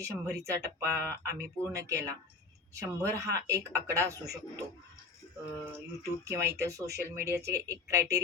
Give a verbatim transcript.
शंभरीचा टप्पा आम्ही पूर्ण केला. शंभर हा एक आकडा असू शकतो. यूट्यूब किंवा इतर सोशल मीडियाचे एक क्रायटेरिया